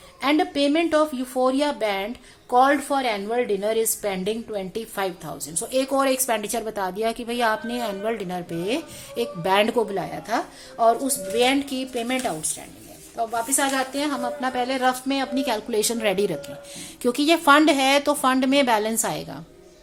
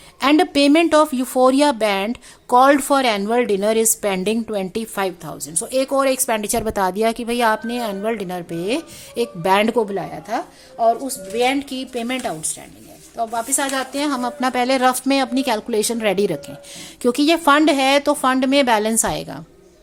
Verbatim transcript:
and a payment of Euphoria band called for annual dinner is pending twenty-five thousand. So एक और expenditure बता दिया कि भाई आपने एनुअल डिनर पे एक बैंड को बुलाया था और उस बैंड की पेमेंट आउटस्टैंडिंग है. तो अब वापस आ जाते हैं, हम अपना पहले रफ में अपनी कैलकुलेशन रेडी रखें क्योंकि ये फंड है तो फंड में बैलेंस आएगा.